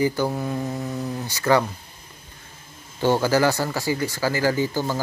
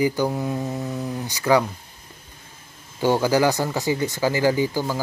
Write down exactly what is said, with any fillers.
Itong scrum. To kadalasan kasi sa kanila dito mga